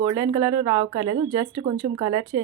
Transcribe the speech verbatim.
golden colour రావు కాలేదు, just కొంచెం colour change